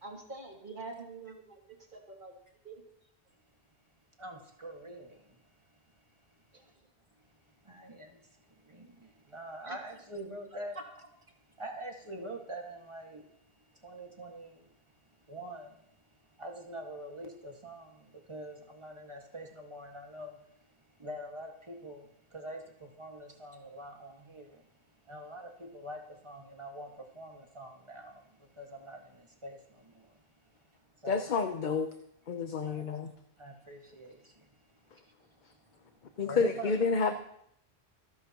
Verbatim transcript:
I'm saying we haven't even got mixed up about dating. I'm screaming. I am screaming. Nah, I actually wrote that. I actually wrote that in like twenty twenty-one. I just never released the song because I'm not in that space no more, and I know that a lot of people, because I used to perform this song a lot on here, and a lot of people like the song, and I won't perform the song now because I'm not in this space no more. So that song dope. I'm just letting you know. I appreciate you. You could. You didn't have.